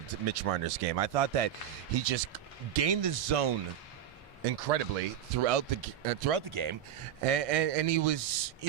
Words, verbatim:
Mitch Marner's game. I thought that he just gained the zone incredibly throughout the uh, throughout the game, and, and, and he was.